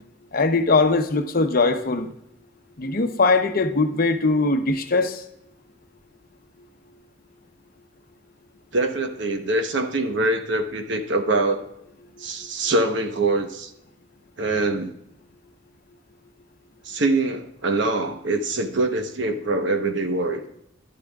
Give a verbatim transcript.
and it always looks so joyful. Did you find it a good way to distress? Definitely, there's something very therapeutic about strumming chords and singing along. It's a good escape from everyday worry.